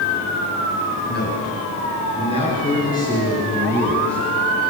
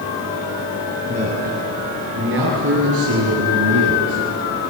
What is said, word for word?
Note, we now clearly see that we need it.